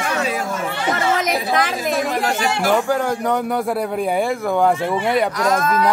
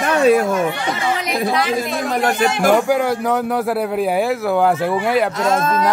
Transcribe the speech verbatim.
No, pero no, no se refería a eso, según ella, pero al final.